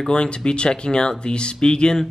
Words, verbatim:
We're going to be checking out the Spigen